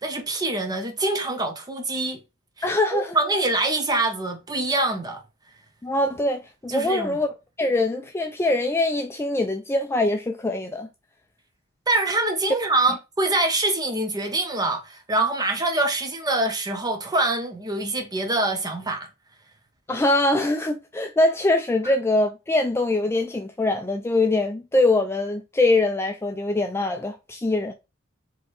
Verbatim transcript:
那是 P 人呢，就经常搞突击，经常给你来一下子不一样的。哦，对，不过如果骗人骗骗人愿意听你的计划也是可以的。但是他们经常会在事情已经决定了，然后马上就要实行的时候，突然有一些别的想法。啊，那确实这个变动有点挺突然的，就有点对我们这一人来说就有点那个 T 人。